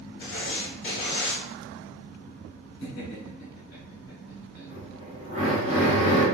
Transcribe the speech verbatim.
(no speech)